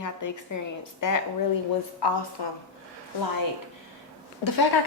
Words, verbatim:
have to experience. That really was awesome. Like, the fact I